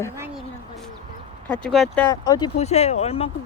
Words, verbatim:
가만히 있는 거니까. 가지고 왔다. 어디 보세요. 얼만큼